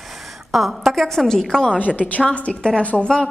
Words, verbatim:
A tak, jak jsem říkala, že ty části, které jsou velké,